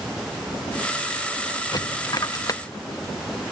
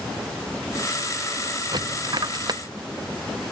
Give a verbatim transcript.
(no speech)